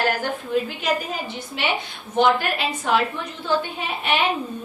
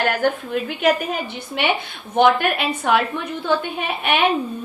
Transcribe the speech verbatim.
analyser fluid भी कहते हैं, जिसमें वाटर एंड साल्ट मौजूद होते हैं, एंड